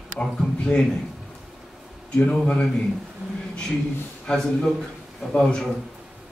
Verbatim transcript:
or complaining. Do you know what I mean? She has a look about her